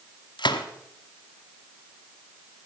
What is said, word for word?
(no speech)